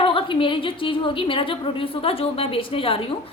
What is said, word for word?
होगा कि मेरी जो चीज़ होगी, मेरा जो प्रोड्यूस होगा, जो मैं बेचने जा रही हूँ,